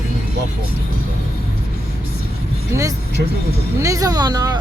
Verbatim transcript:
Laf oldu burada. Ne, ne zaman